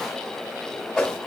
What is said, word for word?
(no speech)